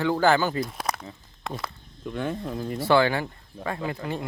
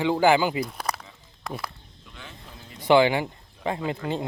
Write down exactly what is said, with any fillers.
ทะลุได้มั้งพินจุดนั้นมันมีซอยนั้นไปไม่ทางนี้